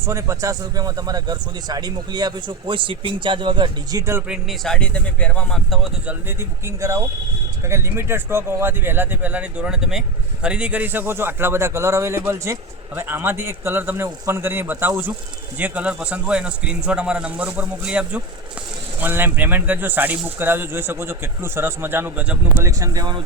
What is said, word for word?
એકસો ને પચાસ રૂપિયામાં તમારા ઘર સુધી સાડી મોકલી આપીશું, કોઈ શિપિંગ ચાર્જ વગર. ડિજિટલ પ્રિન્ટની સાડી તમે પહેરવા માંગતા હોય તો જલ્દીથી બુકિંગ કરાવો, કારણ કે લિમિટેડ સ્ટોક હોવાથી વહેલાથી પહેલાંની ધોરણે તમે ખરીદી કરી શકો છો. આટલા બધા કલર અવેલેબલ છે. હવે આમાંથી એક કલર તમને ઓપન કરીને બતાવું છું. જે કલર પસંદ હોય એનો સ્ક્રીનશોટ અમારા નંબર ઉપર મોકલી આપજો, ઓનલાઈન પેમેન્ટ કરજો, સાડી બુક કરાવજો. જોઈ શકો છો કેટલું સરસ મજાનું ગજબનું કલેક્શન રહેવાનું છે.